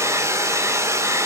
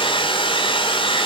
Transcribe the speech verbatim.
(no speech)